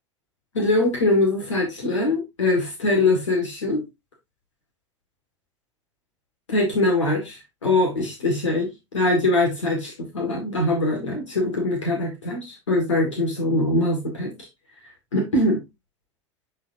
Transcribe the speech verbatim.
Bloom kırmızı saçlı, e, Stella sarışın, Tekne var. O işte şey, lacivert saçlı falan, daha böyle çılgın bir karakter. O yüzden kimse onu olmazdı pek.